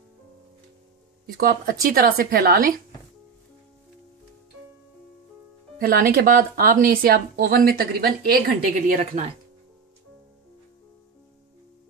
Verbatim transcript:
इसको आप अच्छी तरह से फैला लें। फैलाने के बाद आपने इसे आप ओवन में तकरीबन एक घंटे के लिए रखना है।